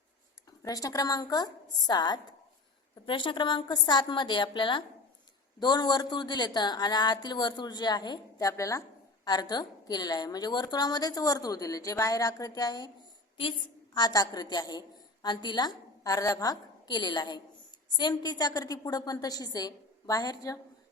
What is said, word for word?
प्रश्न क्रमांक सात. प्रश्न क्रमांक सात मध्ये आपल्याला दोन वर्तुळ दिलेत आणि आतील वर्तुळ जे आहे ते आपल्याला अर्ध केलेलं आहे. म्हणजे वर्तुळामध्येच वर्तुळ दिले, जे बाहेर आकृती आहे तीच आत आकृती आहे आणि तिला अर्धा भाग केलेला आहे. सेम तीच आकृती पुढे पण तशीच आहे. बाहेर जे